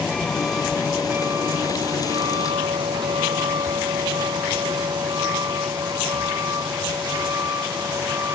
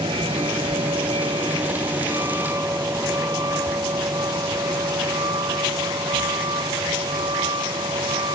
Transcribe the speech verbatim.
(no speech)